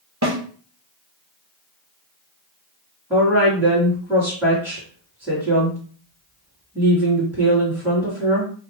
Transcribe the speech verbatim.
"All right then, Crosspatch," said John, leaving the pail in front of her